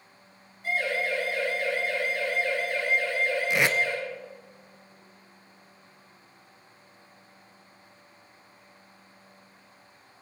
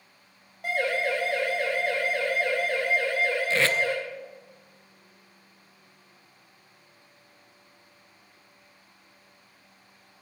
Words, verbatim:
(no speech)